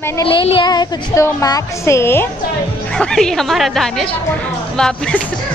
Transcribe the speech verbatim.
मैंने ले लिया है कुछ तो मैक से और ये हमारा दानिश वापस